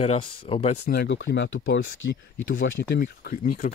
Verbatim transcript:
teraz obecnego klimatu Polski i tu właśnie te mikro, mikro